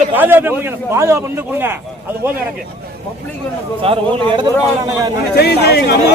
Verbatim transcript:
பாதுகாப்பு கொடுங்க அது போதும் எனக்கு.